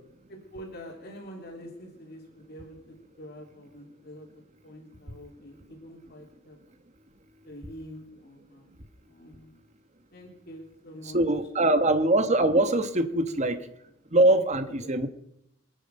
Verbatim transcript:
people that anyone that listens to this will be able to derive from a lot of points that will be even quite helpful to him or her. Um, thank you so much. So uh, I will also I will also still put like love and is a